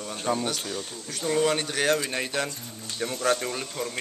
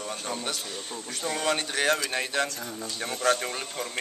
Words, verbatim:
მნიშვნელოვანი დღეა, ვინაიდან დემოკრატიული ფორმით